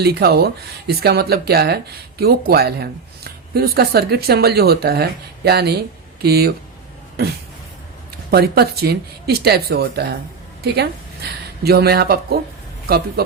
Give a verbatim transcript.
लिखा हो, इसका मतलब क्या है कि वो कॉइल है। फिर उसका सर्किट सिंबल जो होता है यानी कि परिपथ चिन्ह इस टाइप से होता है, ठीक है, जो मैं यहाँ पर आपको कॉपी पर